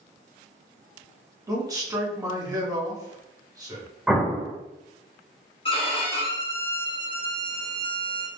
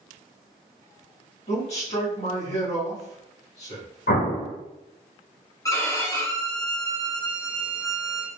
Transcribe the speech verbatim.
Don't strike my head off, said